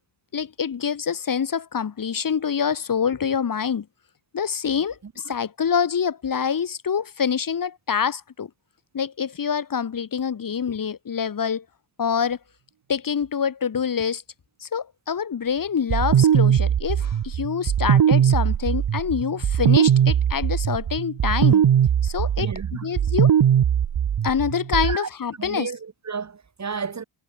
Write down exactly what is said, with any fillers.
Like it gives a sense of completion to your soul, to your mind. The same psychology applies to finishing a task too. Like if you are completing a game le- level or ticking to a to-do list, so our brain loves closure. If you started something and you finished it at the certain time, so it Yeah. gives you another kind of happiness. Yes, uh, yeah, it's